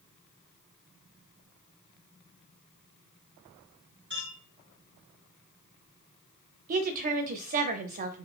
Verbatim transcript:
He had determined to sever himself